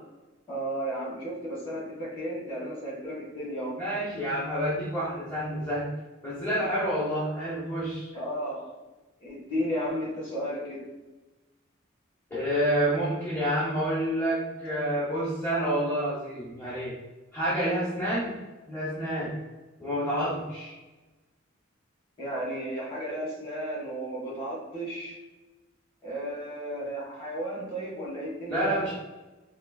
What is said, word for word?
और شفت بس انا اديتك ايه يعني انا سهلت لك الدنيا اهو. ماشي يا عم، هبديك واحدة سهل سهل. بس لا حلو والله، ايوه بتخش. اه اديني يا عم انت سؤال كده. آه، ممكن يا عم اقول لك. آه، بص سهلة والله العظيم يعني. حاجة ليها اسنان، ليها اسنان وما بتعضش. يعني حاجه لها اسنان وما بتعضش. آه حيوان طيب ولا ايه لا لا الدنيا؟ مش